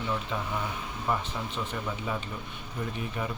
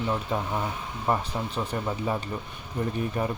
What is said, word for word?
ನೋಡ್ತಾ ಹಾಂ ಬಾ ಸಂತೋಷ ಬದಲಾದ್ಲು. ಇವಳಿಗೆ ಈಗ